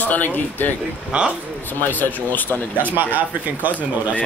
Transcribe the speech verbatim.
Stunner Geek Dick. Huh? Somebody said you want Stunner Geek That's my dick. African cousin though. That's